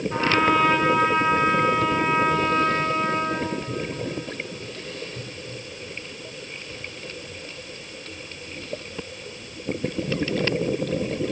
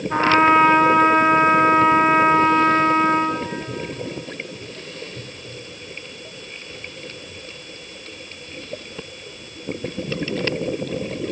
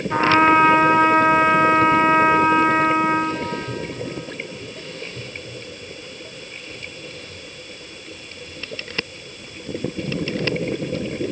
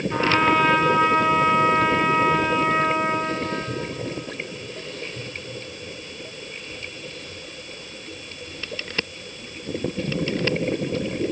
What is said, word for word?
(no speech)